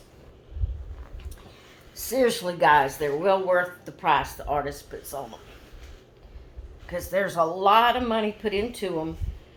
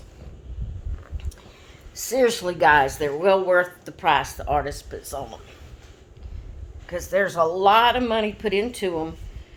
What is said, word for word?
Seriously, guys, they're well worth the price the artist puts on them. Because there's a lot of money put into them